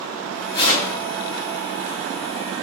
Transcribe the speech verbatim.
(no speech)